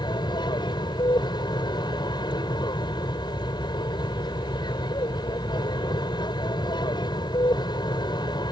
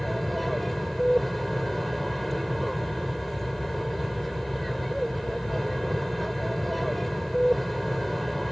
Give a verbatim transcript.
(no speech)